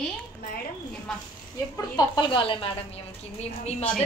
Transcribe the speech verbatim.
madam ఎప్పుడు పప్పలు కావాలి madam మీ mother